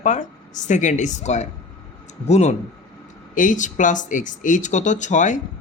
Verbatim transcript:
per second square গুণন H plus x, H কত ছয়